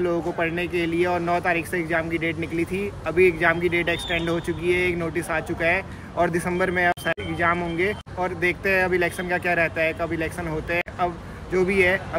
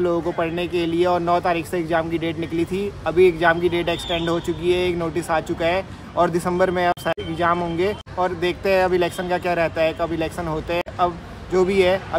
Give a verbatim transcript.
लोगों को पढ़ने के लिए, और नौ तारीख से एग्ज़ाम की डेट निकली थी। अभी एग्ज़ाम की डेट एक्सटेंड हो चुकी है, एक नोटिस आ चुका है और दिसंबर में अब एग्ज़ाम होंगे। और देखते हैं अब इलेक्शन का क्या रहता है, कब इलेक्शन होते हैं। अब जो भी है